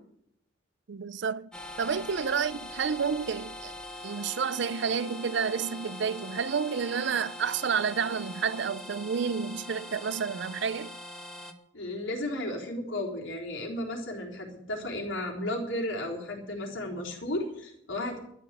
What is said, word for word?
بالظبط. طب انت من رأيك هل ممكن مشروع زي حالاتي كده لسه في بدايته، هل ممكن ان انا احصل على دعم من حد او تمويل من شركة مثلا او حاجة؟ لازم هيبقى فيه مقابل، يعني يا اما مثلا هتتفقي مع بلوجر او حد مثلا مشهور، او